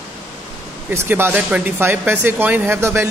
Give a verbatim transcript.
इसके बाद है ट्वेंटी फाइव पैसे कॉइन हैव द वैल्यू